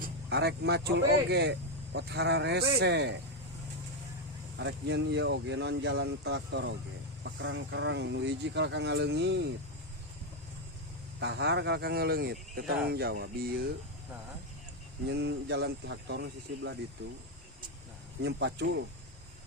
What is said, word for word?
arek macul oge otara rese arek yen ieu oge non jalan traktor oge pakerang-kerang nu hiji kalka ngaleungit tahar kalka ngaleungit teu tanggung jawab ieu nah nyen jalan traktor nu sisi belah ditu nyempacul